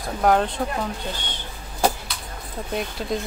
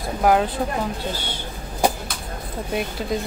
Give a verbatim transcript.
বারোশো পঞ্চাশ। তারপরে একটা